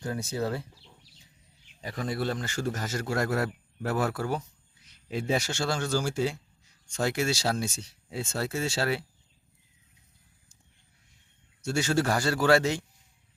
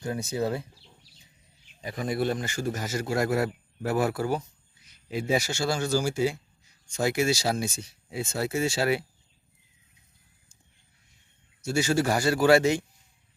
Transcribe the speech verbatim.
করে নিচ্ছি এভাবে। এখন এগুলো আমরা শুধু ঘাসের গোড়ায় গোড়ায় ব্যবহার করব। এই দেড়শো শতাংশ জমিতে ছয় কেজি সার নিছি। এই ছয় কেজি সারে যদি শুধু ঘাসের গোড়ায় দেই